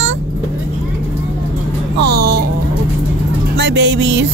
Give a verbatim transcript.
Oh, my babies.